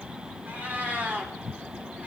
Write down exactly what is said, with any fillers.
(no speech)